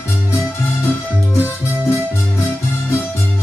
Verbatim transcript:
(no speech)